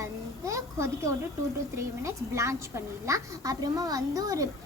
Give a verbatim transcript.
வந்து கொதிக்க விட்டு two to three minutes Blanche பண்ணிடலாம். அப்புறமா வந்து ஒரு